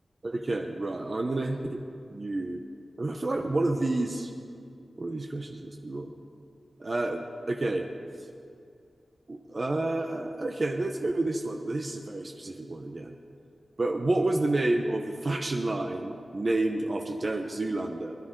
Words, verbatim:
Okay, right. I'm gonna hit you. I, mean, I feel like one of these, one of these questions must be wrong. Uh, okay. Uh, okay, let's go with this one. This is a very specific one again. But what was the name of the fashion line named after Derek Zoolander?